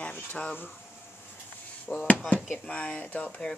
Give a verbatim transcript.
Avatar. Well, I'll probably get my adult pair